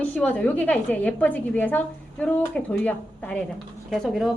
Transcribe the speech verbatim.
쉬워져. 여기가 이제 예뻐지기 위해서 이렇게 돌려. 아래를 계속 이렇게